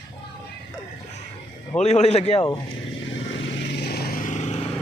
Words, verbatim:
ਹੌਲੀ ਹੌਲੀ ਲੱਗਿਆ ਉਹ।